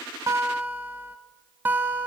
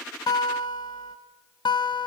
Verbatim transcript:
(no speech)